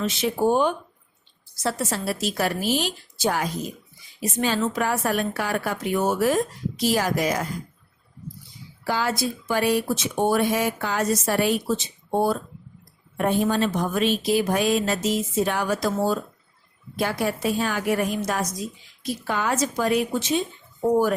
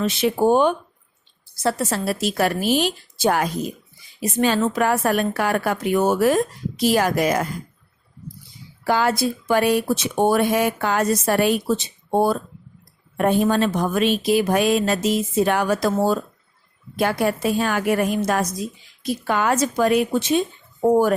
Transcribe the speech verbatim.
मनुष्य को सत्संगति करनी चाहिए। इसमें अनुप्रास अलंकार का प्रयोग किया गया है। काज परे कुछ और है, काज सरई कुछ और। रहीमन भंवरी के भय नदी सिरावत मोर। क्या कहते हैं आगे रहीमदास जी कि काज परे कुछ और